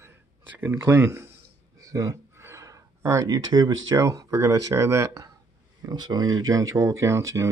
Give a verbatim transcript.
it's getting clean. So, all right, YouTube, it's Joe. We're gonna share that. You know, so in your janitorial accounts, you know.